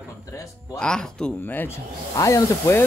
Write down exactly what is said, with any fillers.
Con tres, cuatro. Ah, tu mecha. Ah, ya no se puede.